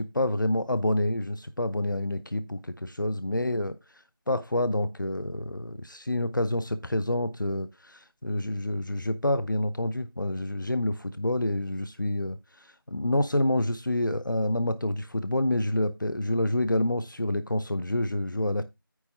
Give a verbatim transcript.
suis pas vraiment abonné, je ne suis pas abonné à une équipe ou quelque chose, mais euh, parfois, donc, euh, si une occasion se présente, euh, je, je- je- je pars, bien entendu. Moi, je- j'aime le football et je suis, euh, non seulement je suis un amateur du football, mais je le, je le joue également sur les consoles de jeux. Je joue à la